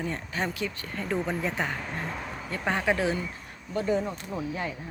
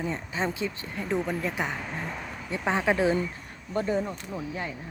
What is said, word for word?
เนี่ยทำคลิปให้ดูบรรยากาศนะยายป้าก็เดินบ่เดินออกถนนใหญ่นะ